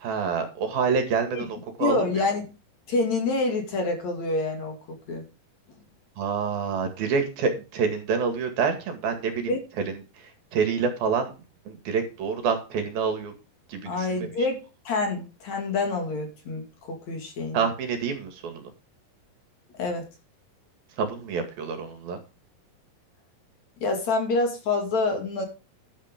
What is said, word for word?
Ha, o hale gelmeden o koku Yok alınmıyor mu? yani tenini eriterek alıyor yani o kokuyu. Ha, direkt te- teninden alıyor derken ben ne bileyim Ve terin teriyle falan direkt doğrudan tenini alıyor gibi ay düşünmemiştim. direkt ten, tenden alıyor tüm kokuyu şeyini. Tahmin edeyim mi sonunu? Evet. Sabun mu yapıyorlar onunla? Ya sen biraz fazla